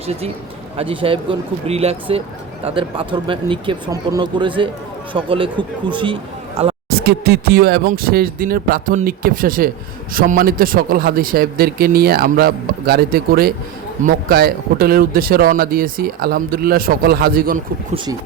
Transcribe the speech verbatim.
এসেছি হাজী সাহেবগণ খুব রিল্যাক্সে তাদের পাথর নিক্ষেপ সম্পন্ন করেছে, সকলে খুব খুশি। আজকে তৃতীয় এবং শেষ দিনের পাথর নিক্ষেপ শেষে সম্মানিত সকল হাজী সাহেবদেরকে নিয়ে আমরা গাড়িতে করে মক্কায় হোটেলের উদ্দেশ্যে রওনা দিয়েছি। আলহামদুলিল্লাহ সকল হাজীগণ খুব খুশি।